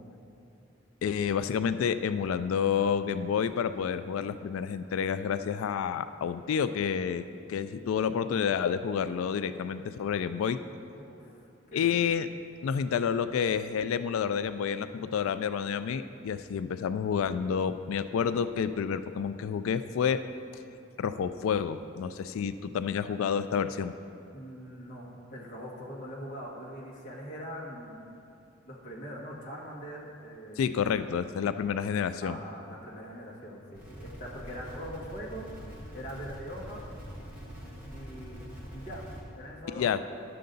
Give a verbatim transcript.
eh, básicamente emulando Game Boy para poder jugar las primeras entregas gracias a, a un tío que, que sí tuvo la oportunidad de jugarlo directamente sobre Game Boy. Y nos instaló lo que es el emulador de Game Boy en la computadora de mi hermano y a mí, y así empezamos jugando. Me acuerdo que el primer Pokémon que jugué fue Rojo Fuego. No sé si tú también has jugado esta versión. Mm, No, el rojo fuego no lo he jugado. Los iniciales eran los primeros, ¿no? Charmander, eh, Sí, correcto, esta es la primera generación. ah, la primera generación, sí. Esta, porque era rojo fuego, era verde hoja y, y ya, eran esas Y dos. ya,